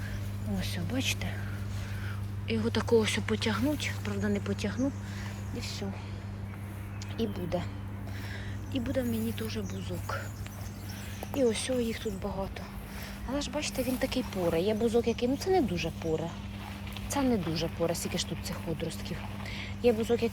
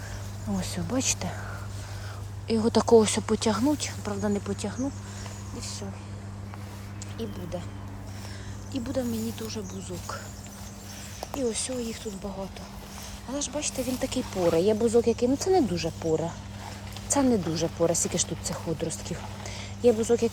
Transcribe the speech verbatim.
Ось, бачите? Його такого ось потягнуть, правда не потягну, і все. І буде. І буде мені дуже бузок. І ось їх тут багато. Але ж бачите, він такий пора. Є бузок який, ну це не дуже пора. Це не дуже пора, скільки ж тут цих одростків. Є бузок який